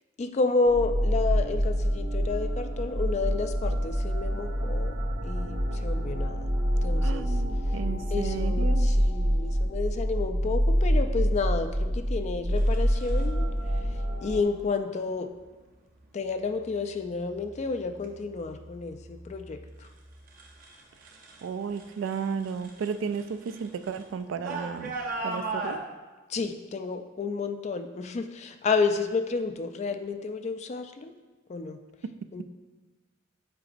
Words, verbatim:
Y como la- el castillito era de cartón, una de las partes se me mojó y se volvió nada. Entonces, ¿En eso serio? sí, eso me desanimó un poco, pero pues nada, creo que tiene reparación y en cuanto tenga la motivación nuevamente voy a continuar con ese proyecto. Uy, claro. ¿Pero tienes suficiente cartón para, para hacerlo? Sí, tengo un montón. A veces me pregunto, ¿realmente voy a usarlo o no?